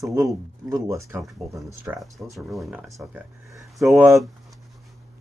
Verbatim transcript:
a little little less comfortable than the straps. Those are really nice. Okay, so uh,